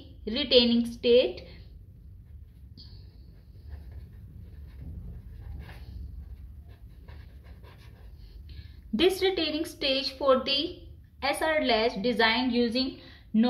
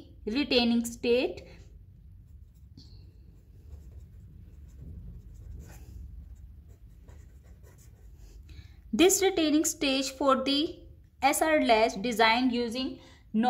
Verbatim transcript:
retaining state, this retaining stage for the S R latch designed using